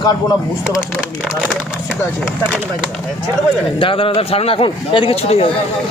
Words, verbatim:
কাটবো না বুঝতে পারছো না তুমি ঠিক আছে দাদা দাদা ছাড়ুন এখন এদিকে ছুটে যাবে।